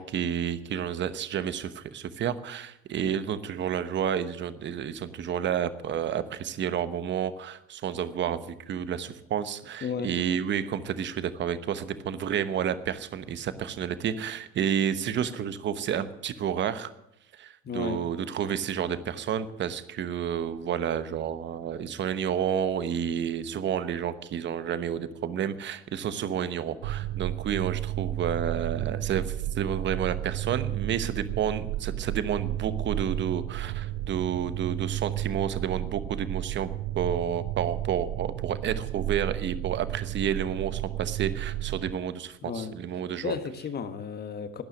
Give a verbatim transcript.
qui, qui n'osent jamais se, f- se faire. Et ils ont toujours la joie, ils, ont- ils ils sont toujours là à, à apprécier leur moment sans avoir vécu de la souffrance. Ouais. Et oui, comme tu as dit, je suis d'accord avec toi, ça dépend vraiment à la personne et sa personnalité. Et c'est juste que je trouve c'est un petit peu rare Ouais. de, de trouver ces genres de personnes parce que euh, voilà genre euh, ils sont ignorants et souvent les gens qui ont jamais eu des problèmes ils sont souvent ignorants donc oui moi je trouve euh, ça, ça dépend vraiment de la personne mais ça dépend ça, ça demande beaucoup de de, de de de sentiments ça demande beaucoup d'émotions pour par pour pour être ouvert et pour apprécier les moments sans passer sur des moments de Ouais. souffrance les moments de Ouais, joie effectivement. Euh,